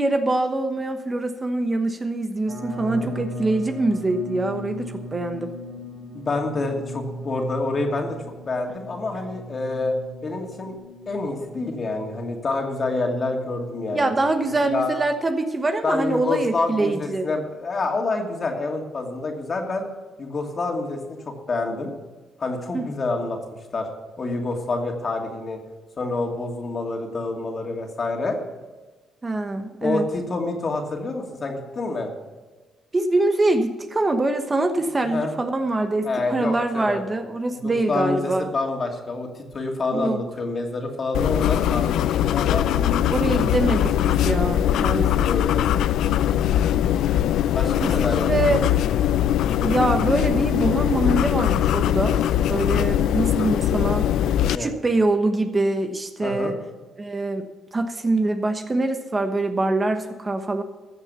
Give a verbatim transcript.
yere bağlı olmayan Florasan'ın yanışını izliyorsun falan. Çok etkileyici bir müzeydi ya. Orayı da çok beğendim. Ben de çok orada orayı ben de çok beğendim ama hani e, benim için en iyisi değil yani. Hani daha güzel yerler gördüm yani. Ya daha güzel ya, müzeler tabii ki var ama hani olay etkileyici. Müzesine, ya, olay güzel, event bazında güzel. Ben Yugoslav Müzesi'ni çok beğendim. Hani çok güzel anlatmışlar o Yugoslavya tarihini, sonra o bozulmaları, dağılmaları vesaire. Ha, evet. O Tito Mito hatırlıyor musun? Sen gittin mi? Biz bir müzeye gittik ama böyle sanat eserleri He. falan vardı, eski He, paralar yok, vardı. Evet. Orası değil Yugoslav galiba. Müzesi bambaşka. O Tito'yu falan Hı. anlatıyor, mezarı falan anlatıyor. Oraya gidemedik biz ya. İşte, ya böyle bir bohem mahalle varmış burada. Böyle nasıl diyeyim sana, Küçük Beyoğlu gibi işte e, Taksim'de başka neresi var böyle barlar sokağı falan.